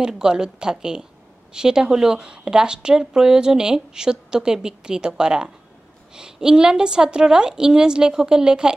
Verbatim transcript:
এর গলদ থাকে, সেটা হলো রাষ্ট্রের প্রয়োজনে সত্যকে বিকৃত করা। ইংল্যান্ডের ছাত্ররা ইংরেজ লেখকের লেখা